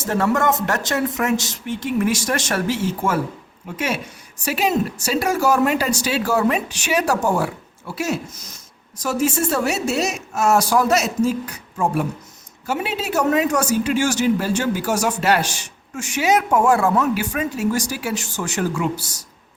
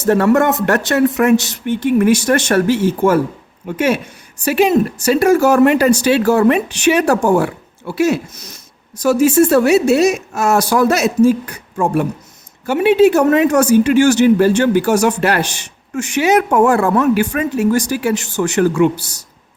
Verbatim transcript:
the number of Dutch and French speaking ministers shall be equal. Okay. Second, central government and state government share the power. Okay. So this is the way they uh, solve the ethnic problem. Community government was introduced in Belgium because of dash to share power among different linguistic and social groups.